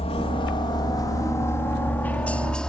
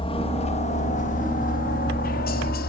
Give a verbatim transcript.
(no speech)